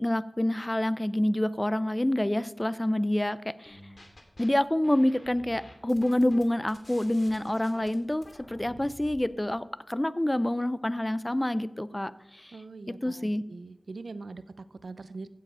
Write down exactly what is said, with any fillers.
ngelakuin hal yang kayak gini juga ke orang lain nggak ya setelah sama dia? Kayak jadi aku memikirkan kayak hubungan-hubungan aku dengan orang lain tuh seperti apa sih gitu, aku karena aku nggak mau melakukan hal yang sama gitu, Kak. Oh iya Itu paham sih. sih. Jadi memang ada ketakutan tersendiri